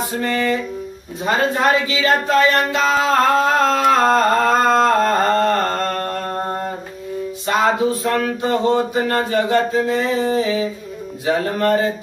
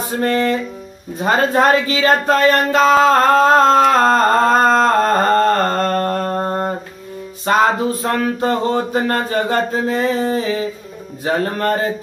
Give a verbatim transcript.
में झरझर गिरत अंगार, साधु संत होत न जगत में जल मर